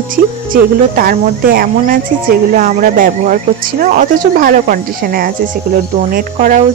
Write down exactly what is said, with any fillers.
উচিত, যেগুলো তার মধ্যে এমন আছে যেগুলো আমরা ব্যবহার করছি না অথচ ভালো কন্ডিশনে আছে সেগুলো ডোনেট করা উচিত।